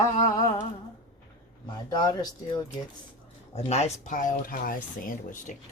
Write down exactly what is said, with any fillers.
Ah, my daughter still gets a nice piled high sandwich to